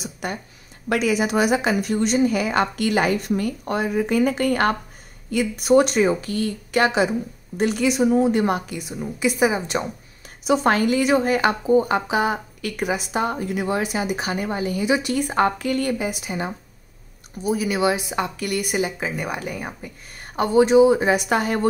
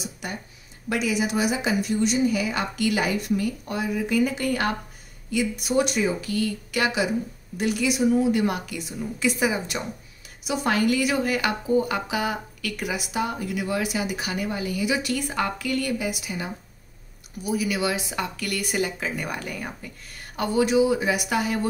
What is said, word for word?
सकता है, बट ऐसा थोड़ा सा कन्फ्यूजन है आपकी लाइफ में और कहीं ना कहीं आप ये सोच रहे हो कि क्या करूं, दिल की सुनूं दिमाग की सुनूं, किस तरफ जाऊं। सो फाइनली जो है आपको आपका एक रास्ता यूनिवर्स यहाँ दिखाने वाले हैं। जो चीज़ आपके लिए बेस्ट है ना वो यूनिवर्स आपके लिए सिलेक्ट करने वाले हैं यहाँ पे। अब वो जो रास्ता है वो